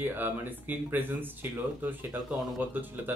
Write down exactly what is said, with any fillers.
মানে screen presence ছিল, তো সেটাও তো অনবদ্য ছিল।